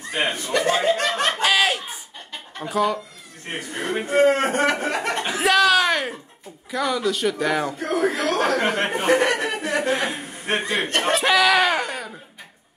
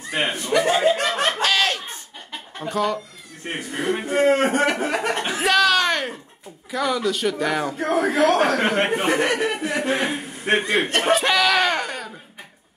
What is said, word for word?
That. Oh my god. Eight. I'm called. You say experiment? Nine. I'm counting the shit down. What's going on? Dude, dude. Ten.